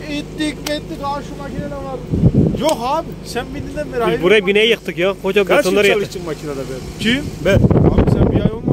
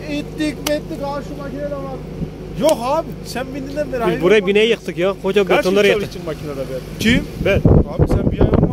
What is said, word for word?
İttik mettik ha şu makineler var. Yok abi sen bindiğinden beri. Biz buraya bineği yıktık ya. Koca betonları yıktık. Kaç yıl çalıştın makinede ben? Kim? Ben. Abi sen bir ay olmadı.